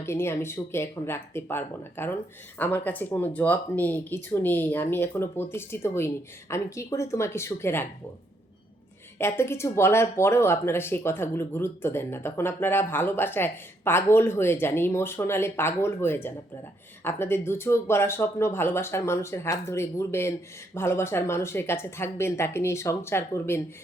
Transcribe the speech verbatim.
কে নিয়ে আমি সুখে এখন রাখতে পারবো না, কারণ আমার কাছে কোনো জব নেই, কিছু নেই, আমি এখনও প্রতিষ্ঠিত হইনি, আমি কি করে তোমাকে সুখে রাখবো? এত কিছু বলার পরেও আপনারা সেই কথাগুলো গুরুত্ব দেন না। তখন আপনারা ভালোবাসায় পাগল হয়ে যান, ইমোশনালে পাগল হয়ে যান। আপনারা আপনাদের দু চোখ ভরা স্বপ্ন, ভালোবাসার মানুষের হাত ধরে ঘুরবেন, ভালোবাসার মানুষের কাছে থাকবেন, তাকে নিয়ে সংসার করবেন,